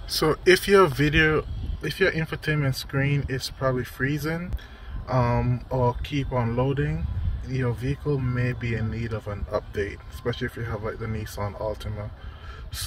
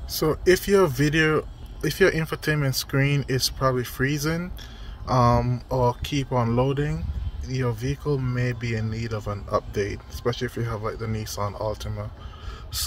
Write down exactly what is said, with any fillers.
So if your video, if your infotainment screen is probably freezing um, or keep on loading, your vehicle may be in need of an update, especially if you have like the Nissan Altima.